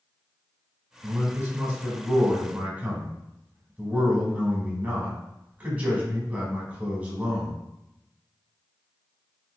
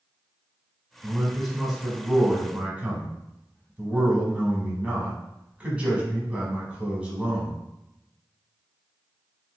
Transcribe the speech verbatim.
Well, this must have roared at my coming. The world, knowing me not, could judge me by my clothes alone.